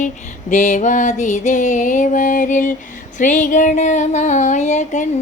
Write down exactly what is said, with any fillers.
ദേവാദിദേവരിൽ ശ്രീഗണനായകൻ